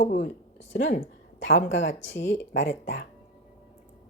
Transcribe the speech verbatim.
야코브스는 다음과 같이 말했다.